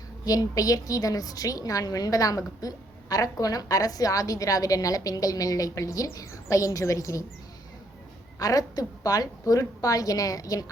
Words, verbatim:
என் பெயர் கி தனுஸ்ரீ. நான் ஒன்பதாம் வகுப்பு அரக்கோணம் அரசு ஆதி திராவிடர் நல பெண்கள் மேல்நிலைப் பள்ளியில் பயின்று வருகிறேன். அறத்துப்பால் பொருட்பால் என என்